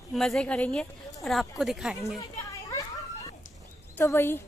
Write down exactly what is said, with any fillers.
मज़े करेंगे और आपको दिखाएंगे। तो वही